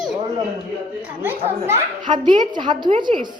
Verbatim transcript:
হাত দিয়ে হাত ধুয়েছিস?